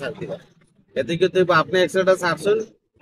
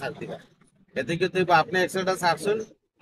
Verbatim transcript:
এদিকে তো আপনি এক্সট্রাটা ছাড়ছেন